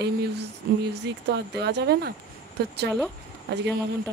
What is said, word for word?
এই মিউজিক তো আর দেওয়া যাবে না। তো চলো আজকের মতন